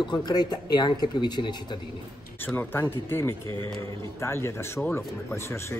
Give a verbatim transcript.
più concreta e anche più vicina ai cittadini. Sono tanti temi che l'Italia da solo, come qualsiasi